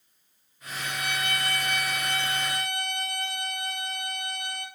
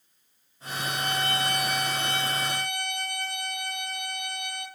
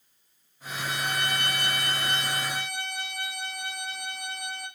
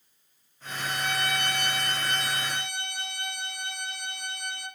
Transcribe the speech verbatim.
(no speech)